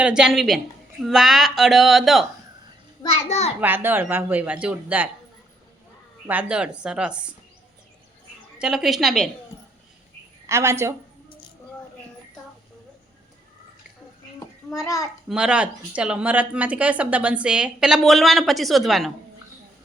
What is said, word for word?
જાનવીબેન વાડદ વાદળ વાદળ વાહ ભાઈ વાહ જોરદાર વાદળ સરસ ચલો કૃષ્ણાબેન આ વાંચો મરદ મરદ ચલો મરદમાંથી કયો શબ્દ બનશે પેલા બોલવાનો પછી શોધવાનો